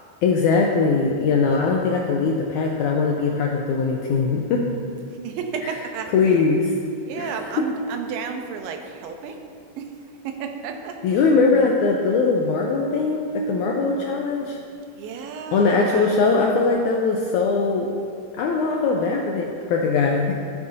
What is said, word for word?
Exactly. You know, I don't think I can lead the pack, but I want to be a part of the winning team. Please. Yeah, I'm I'm down for like helping. Do you remember like the, the little marble thing? Like the marble challenge? Yeah. On the actual show? I feel like that was so, I don't know, I feel bad for the, for the guy.